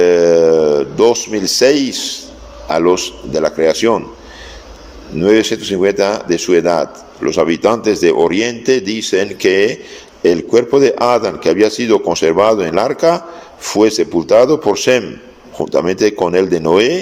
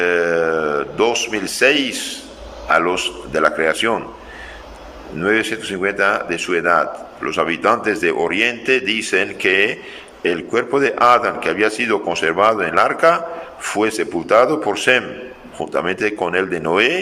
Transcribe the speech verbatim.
Eh, dos mil seis a los de la creación, novecientos cincuenta de su edad. Los habitantes de Oriente dicen que el cuerpo de Adán que había sido conservado en el arca fue sepultado por Sem, juntamente con el de Noé,